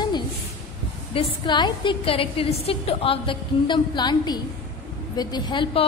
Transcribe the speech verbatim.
is describe the characteristic of the kingdom Plantae with the help of